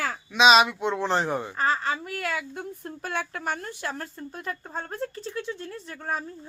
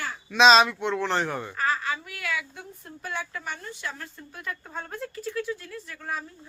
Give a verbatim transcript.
না আমি পরবো না এইভাবে। আমি একদম সিম্পল একটা মানুষ, আমার সিম্পল থাকতে ভালোবাসি। কিছু কিছু জিনিস যেগুলো আমি